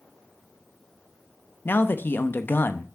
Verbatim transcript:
Now that he owned a gun,